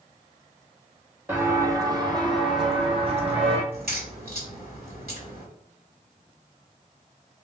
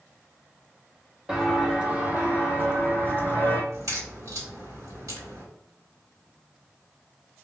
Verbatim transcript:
(no speech)